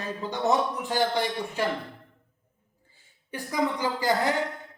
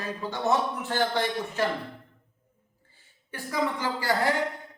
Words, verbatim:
होता, बहुत पूछा जाता है क्वेश्चन। इसका मतलब क्या है